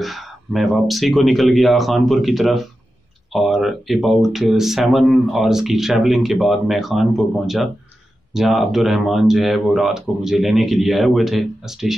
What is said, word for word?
मैं वापसी को निकल गया खानपुर की तरफ और अबाउट सेवन आवर्स की ट्रैवलिंग के बाद मैं खानपुर पहुंचा, जहां अब्दुल रहमान जो है वो रात को मुझे लेने के लिए आए हुए थे स्टेशन।